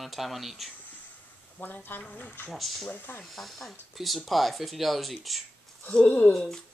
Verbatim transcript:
One at a time on each. One at a time on each. Yes. Two at a time. Five times. Pieces of pie, fifty dollars each.